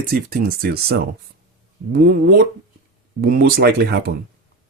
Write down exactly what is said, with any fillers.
negative things to yourself, what will most likely happen?